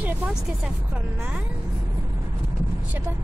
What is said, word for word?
Je pense que ça fera mal. Je sais pas.